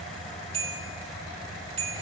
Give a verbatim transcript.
(no speech)